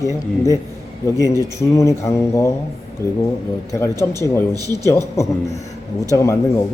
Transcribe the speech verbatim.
예. 음. 근데 여기에 이제 줄무늬 간 거, 그리고 요 대가리 점 찍은 거, 이건 C죠. 음. 웃자고 만든 거고.